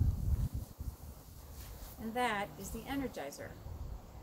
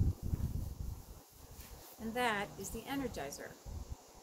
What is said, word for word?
And that is the Energizer.